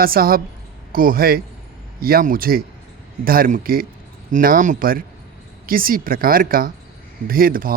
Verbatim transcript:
साहब को है या मुझे धर्म के नाम पर किसी प्रकार का भेदभाव